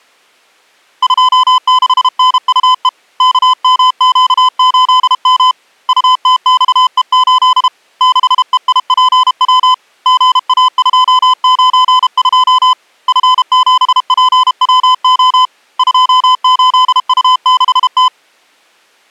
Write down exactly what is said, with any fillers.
(no speech)